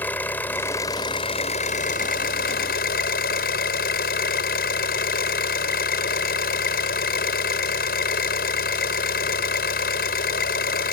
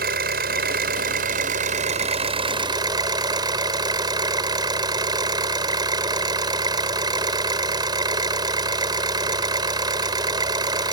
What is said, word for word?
(no speech)